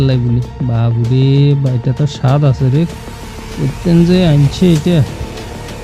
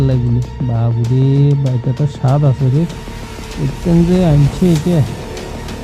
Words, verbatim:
লাগবে বাবুরে, এটা তো স্বাদ আছে রে, যে আনছে এটা।